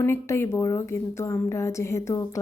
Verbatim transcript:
অনেকটাই বড়, কিন্তু আমরা যেহেতু